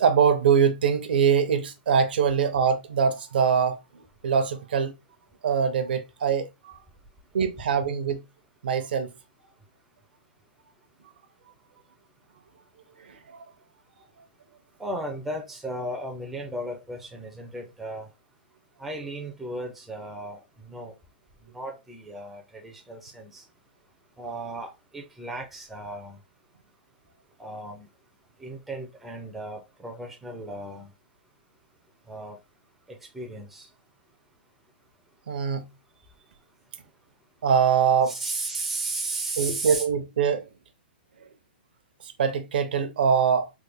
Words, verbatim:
About do you think eh, it's actually art? That's the philosophical uh, debate I keep having with myself. Oh, and that's uh, a million dollar question, isn't it? Uh, I lean towards uh, no, not the uh, traditional sense. Uh, it lacks uh, um, intent and uh, professional uh, uh, experience. Mm, uh, Usually it's a spectacle. Uh,